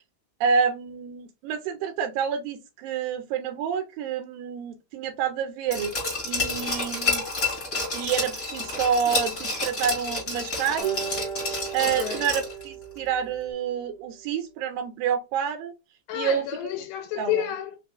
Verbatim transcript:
Ahm, mas entretanto ela disse que foi na boa, que, hum, tinha estado a ver e e era preciso só, tipo, tratar um umas cáries, ah, que não era preciso tirar, eh, o siso para eu não me preocupar, e Ah, eu então fiquei nem chegaste a dela. tirar.